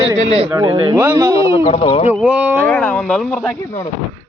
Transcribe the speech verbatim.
ಒಂದ್ ಅಲ್ಮರ್ದ ಹಾಕಿದ್ ನೋಡು